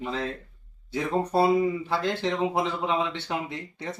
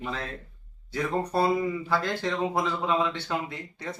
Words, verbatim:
মানে যেরকম ফোন থাকে সেরকম ফোনের উপর আমরা ডিসকাউন্ট দিই, ঠিক আছে।